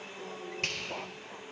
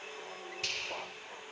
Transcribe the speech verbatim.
(no speech)